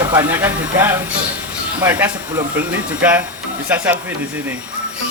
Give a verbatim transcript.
Kebanyakan juga mereka sebelum beli juga bisa selfie di sini.